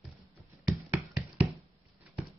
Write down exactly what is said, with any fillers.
(no speech)